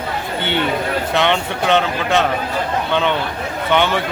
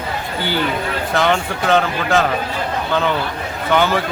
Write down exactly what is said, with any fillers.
ఈ శ్రావణ శుక్రవారం పూట మనం సామూహిక